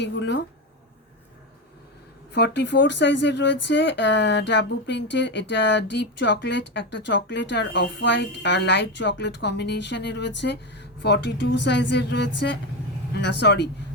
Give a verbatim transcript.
এগুলো forty four সাইজের রয়েছে ডাব্বু প্রিন্টের। এটা ডিপ চকলেট, একটা চকলেট আর অফ হোয়াইট আর লাইট চকলেট কম্বিনেশনে রয়েছে। ফর্টি টু সাইজের রয়েছে, না সরি